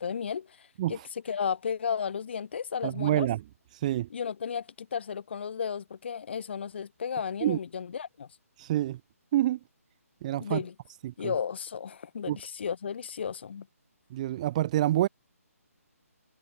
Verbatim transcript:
poquito de miel que Uf, se quedaba pegado a los dientes, a las las muelas, muelas, sí, y uno tenía que quitárselo con los dedos porque eso no se despegaba ni en un millón de años. sí. Eran fantásticos. Delicioso, Uf, delicioso, delicioso. Dios, aparte eran buenos.